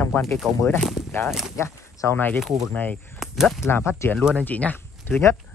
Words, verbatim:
tham quan cây cầu mới này. Đấy nhá. Sau này cái khu vực này rất là phát triển luôn anh chị nhá. Thứ nhất